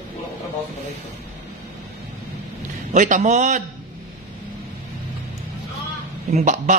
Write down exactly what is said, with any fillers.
Wala ko trabaho sa balay ko. Hoy, tamod! Yung bakba.